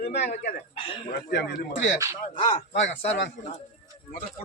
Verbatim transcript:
வைக்காத. சார் வாங்க.